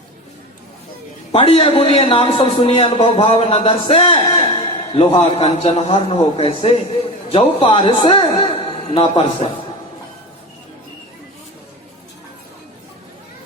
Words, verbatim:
पढ़िए गुनिए नाम सब सुनिए अनुभव भाव न दर्शे लोहा कंचन हर न हो कैसे जो पारस न परसे।